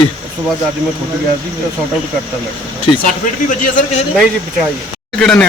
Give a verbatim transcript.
ਉਸ ਤੋਂ ਬਾਅਦ ਅੱਜ ਮੈਂ ਫੁੱਟ ਗਿਆ ਸੀ, ਸ਼ਾਰਟ ਆਊਟ ਕਰਤਾ ਮੈਂ। ਠੀਕ। ਸੱਟ ਫੇਟ ਵੀ ਵੱਜੀ ਹੈ ਸਰ ਕਿਸੇ ਦੇ? ਨਹੀਂ ਜੀ, ਬਚਾਈ ਹੈ। ਕਿਹੜਾ